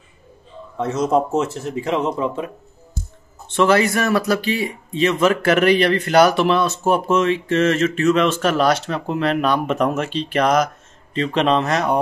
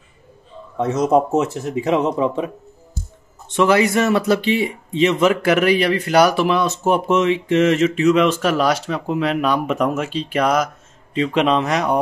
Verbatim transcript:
I hope आपको अच्छे से दिख रहा होगा प्रॉपर। सो गाइज मतलब कि ये वर्क कर रही है अभी फ़िलहाल, तो मैं उसको आपको एक जो ट्यूब है उसका लास्ट में आपको मैं नाम बताऊंगा कि क्या ट्यूब का नाम है। और